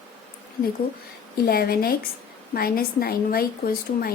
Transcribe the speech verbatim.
देखो eleven x minus nine Y equals to